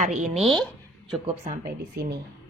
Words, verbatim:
Hari ini cukup sampai di sini.